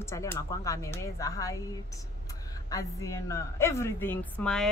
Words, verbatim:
Italian wakwanga ameweza height as in uh, everything, smile.